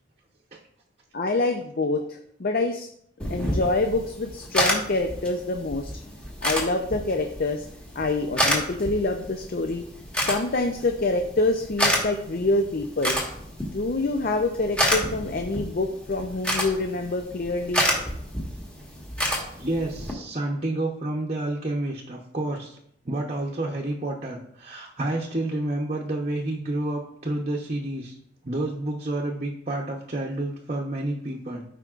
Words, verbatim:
I like both, but I s- enjoy books with strong characters the most. I love the characters, I automatically love the story. Sometimes the characters feel like real people. Do you have a character from any book from whom you remember clearly? Yes, Santiago from The Alchemist, of course, but also Harry Potter. I still remember the way he grew up through the series. Those books were a big part of childhood for many people.